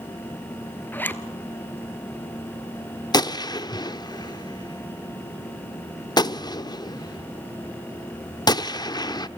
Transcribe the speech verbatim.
(no speech)